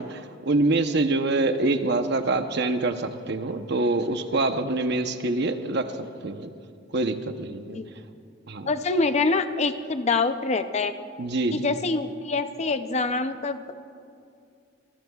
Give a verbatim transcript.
उनमें से जो है एक भाषा का आप चयन कर सकते हो, तो उसको आप अपने मेंस के लिए रख सकते हो, कोई दिक्कत नहीं है। हाँ और सर मेरा ना एक डाउट रहता है जी कि जी। जैसे यूपीएससी एग्जाम का